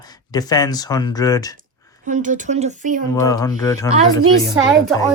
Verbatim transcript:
defense one hundred. one hundred, one hundred, three hundred. one hundred, one hundred, As we said on